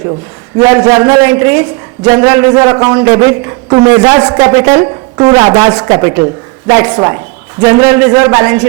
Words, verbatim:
Your journal entries, general reserve account debit to Meza's capital to Radha's capital. That's why. General reserve balance sheet